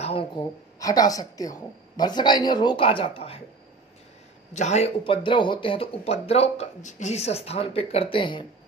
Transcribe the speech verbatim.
बाधाओं को हटा सकते हो। भरसका इन्हें रोका जाता है। जहाँ ये उपद्रव होते हैं तो उपद्रव जिस स्थान पे करते हैं